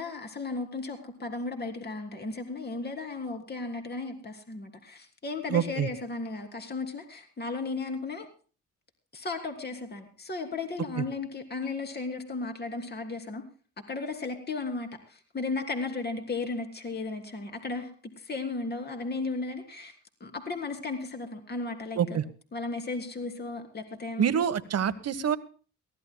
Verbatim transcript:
అసలు నా నోటి నుంచి ఒక్క పదం కూడా బయటికి రాదంట. ఎంతసేపు ఉన్నా ఏం లేదా ఐఎమ్ ఓకే అన్నట్టుగానే చెప్పేస్తాను అనమాట. ఏం పెద్ద షేర్ ఓకే. చేసేదాన్ని కాదు. కష్టం వచ్చినా నాలో నేనే అనుకునేవి సార్ట్ అవుట్ చేసేదాన్ని. సో ఎప్పుడైతే ఇలా ఓకే. ఆన్‌లైన్‌కి ఆన్‌లైన్‌లో స్ట్రేంజర్స్‌తో మాట్లాడడం స్టార్ట్ చేశానో, అక్కడ కూడా సెలెక్టివ్ అనమాట. మీరిందాక అన్నారు చూడండి పేరు నచ్చో, ఏది నచ్చో అని. అక్కడ పిక్స్ ఏమి ఉండవు. అవన్నీ ఏమి ఉండవు గానీ, అప్పుడే మనసుకి అనిపిస్తది అతను అనమాట. Like okay. వాళ్ళ మెసేజ్ చూసో, లేకపోతే మీరు చాట్ చేసేవాళ్ళా?